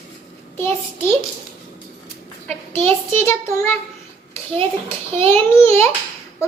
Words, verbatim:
Tasty. টেস্টিটা তোমরা খেয়ে খেয়ে নিয়ে